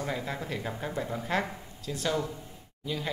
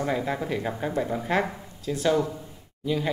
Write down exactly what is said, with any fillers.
Sau này ta có thể gặp các bài toán khác trên sâu, nhưng hãy